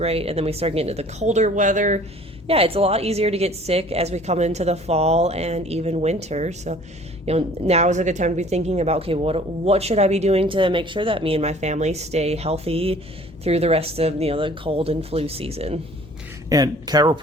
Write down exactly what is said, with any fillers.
right? And then we start getting into the colder weather. Yeah, it's a lot easier to get sick as we come into the fall and even winter. So, you know, now is a good time to be thinking about, okay, what what should I be doing to make sure that me and my family stay healthy through the rest of, you know, the cold and flu season? And chiropractic